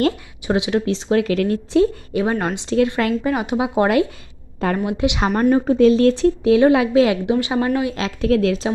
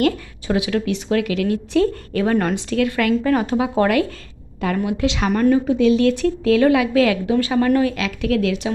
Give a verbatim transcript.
ছোট ছোট পিস করে কেটে নিচ্ছি। এবার ননস্টিকের ফ্রাইং প্যান অথবা কড়াই, তার মধ্যে সামান্য একটু তেল দিয়েছি। তেলও লাগবে একদম সামান্য, এক থেকে দেড় চামচ